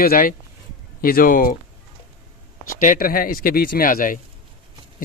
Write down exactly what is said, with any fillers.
हो जाए, ये जो स्टेटर है इसके बीच में आ जाए।